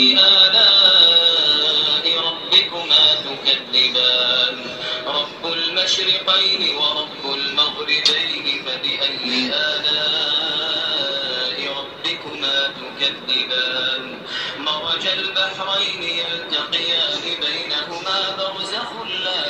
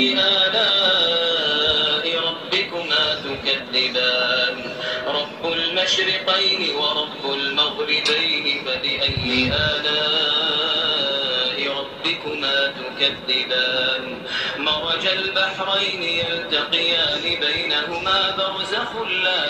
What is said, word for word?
آلاء ربكما تكذبان رب المشرقين ورب المغربين فبأي آلاء ربكما تكذبان مرج البحرين يلتقيان بينهما برزخ لا